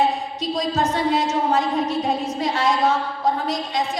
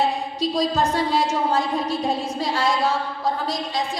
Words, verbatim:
कि कोई पर्सन है जो हमारी घर की दहलीज में आएगा और हमें एक ऐसी